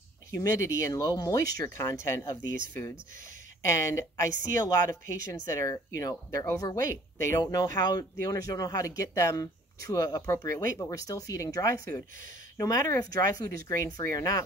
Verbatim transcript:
humidity and low moisture content of these foods. And I see a lot of patients that are, you know, they're overweight. They don't know how, the owners don't know how to get them to an appropriate weight, but we're still feeding dry food. No matter if dry food is grain-free or not,